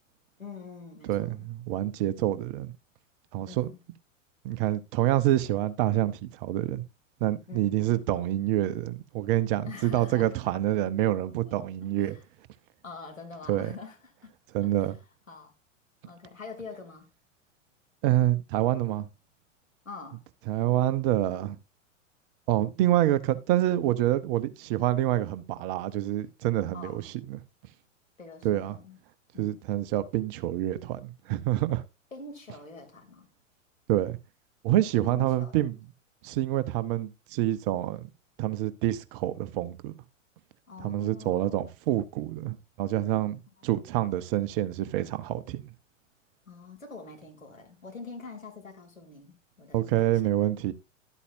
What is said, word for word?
嗯嗯，不对，错。玩节奏的人。好说，嗯你看，同样是喜欢大象体操的人，那你一嗯，定是懂音乐的人。我跟你讲，知道这个团的人，没有人不懂音乐。啊，真的吗？对，真的。好，OK，还有第二个吗？嗯，台湾的吗？嗯台湾的哦，另外一个可，但是我觉得我的喜欢另外一个很拔辣，就是真的很流哦，行的。比如说，对啊，就是它是叫冰球乐团。冰球乐团哦，对，我会喜欢他们，冰球，并是因为他们是一种，他们是 disco 的风格，他们是走那哦种复古的，然后加上主唱的声线是非常好听。哦，这个我没听过哎，我听听看，下次再告诉你，我再去搜 OK，没寻。问题。